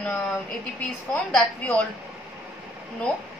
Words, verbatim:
uh, A T P is formed, that we all know.